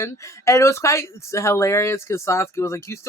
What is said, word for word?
And it was quite hilarious because Sasuke was like, you still